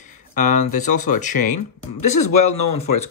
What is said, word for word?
And there's also a chain. This is well known for its